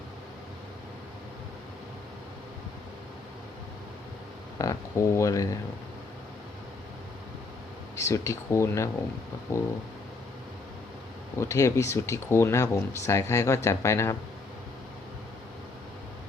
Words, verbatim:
ปลาคูเลยนะครับพิสุทธิคูณนะผมปลาคูโอเทพพิสุทธิคูณนะครับผมสายใครก็จัดไปนะครับ